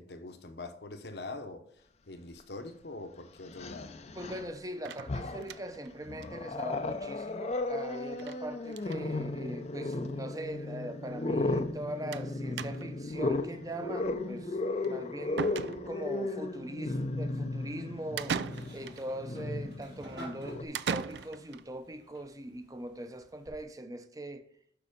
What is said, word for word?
¿Te gustan? ¿Vas por ese lado, el histórico o por qué otro lado? Pues bueno, sí, la parte histórica siempre me ha interesado muchísimo. Hay otra parte que, pues, no sé, para mí toda la ciencia ficción que llaman, pues, más bien como futurismo, el futurismo, eh, todos, eh, tanto mundos distópicos y utópicos y, y como todas esas contradicciones que